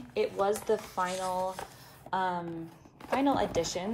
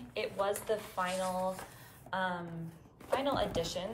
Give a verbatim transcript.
It was the final, um, final edition